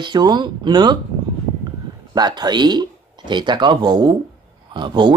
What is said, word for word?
xuống nước, và thủy thì ta có vũ. Vũ